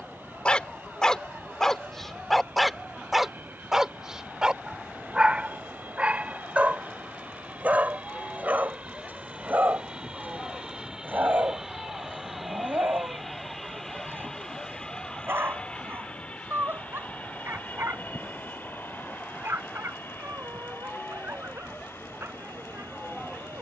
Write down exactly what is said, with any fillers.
(no speech)